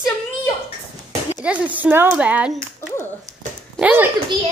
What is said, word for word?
Some milk. It doesn't smell bad. Ugh. It doesn't like the V A.